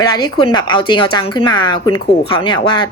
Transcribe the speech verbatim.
เวลาที่คุณแบบเอาจริงเอาจังขึ้นมาคุณขู่เขาเนี่ยว่า